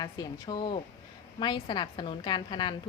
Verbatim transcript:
เสี่ยงโชคไม่สนับสนุนการพนัน